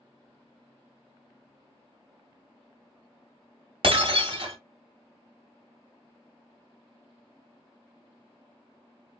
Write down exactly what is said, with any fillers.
(no speech)